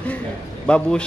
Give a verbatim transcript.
Babush.